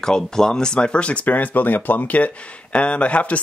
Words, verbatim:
called Plum. This is my first experience building a Plum kit, and I have to